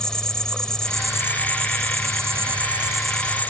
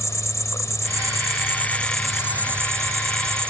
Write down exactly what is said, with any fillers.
(no speech)